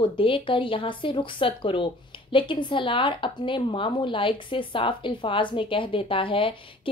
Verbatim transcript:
को देकर यहाँ से रुखसत करो। लेकिन सलार अपने मामो लाइक से साफ अल्फाज में कह देता है कि